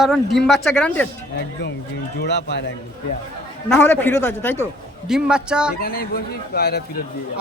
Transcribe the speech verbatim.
কারণ ডিম বাচ্চা গ্যারান্টেড একদম জোড়া পায়রা একদম না হলে ফেরত আছে তাই তো ডিম বাচ্চা এখানেই বসি পায়রা ফেরত দিয়ে